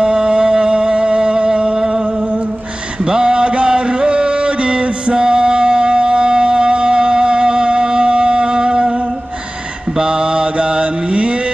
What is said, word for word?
Bogorodica, Bogomil.